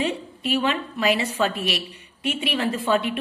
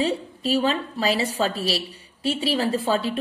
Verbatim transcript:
T one minus forty-eight, T three வந்து forty-two